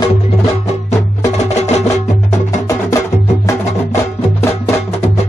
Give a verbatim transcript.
(no speech)